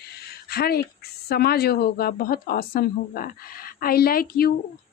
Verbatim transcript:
हर एक समा जो होगा बहुत ऑसम होगा। I like you